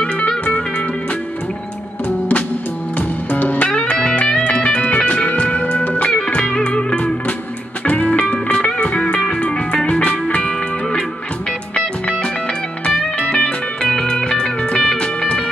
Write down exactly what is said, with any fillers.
(no speech)